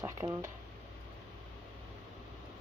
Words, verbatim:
second.